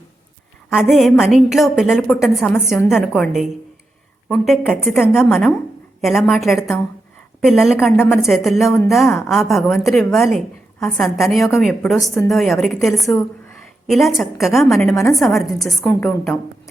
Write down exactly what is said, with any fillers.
అదే మన ఇంట్లో పిల్లలు పుట్టని సమస్య ఉందనుకోండి, ఉంటే ఖచ్చితంగా మనం ఎలా మాట్లాడతాం? పిల్లల్ని కండం మన చేతుల్లో ఉందా? ఆ భగవంతుడు ఇవ్వాలి. ఆ సంతాన యోగం ఎప్పుడు వస్తుందో ఎవరికి తెలుసు? ఇలా చక్కగా మనని మనం సమర్థించేసుకుంటూ ఉంటాం.